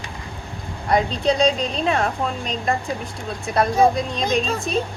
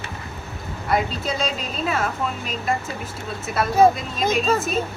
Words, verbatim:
আর বিকেলে ডেলি না এখন মেঘ ডাকছে, বৃষ্টি পড়ছে। কালকে ওকে নিয়ে বেরিয়েছি,